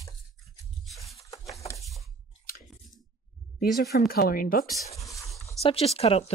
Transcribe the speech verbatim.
These are from coloring books. So I've just cut out the